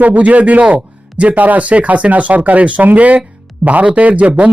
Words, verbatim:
বুঝিয়ে দিল যে তারা শেখ হাসিনা সরকারের সঙ্গে ভারতের যে